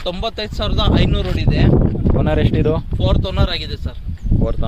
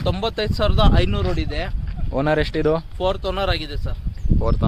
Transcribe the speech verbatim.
ತೊಂಬತ್ತೈದು ಸಾವಿರದ ಐನೂರು ಓಡಿದೆ. ಓನರ್ ಎಷ್ಟಿದು? ಫೋರ್ತ್ ಓನರ್ ಆಗಿದೆ ಸರ್. ಫೋರ್ತ್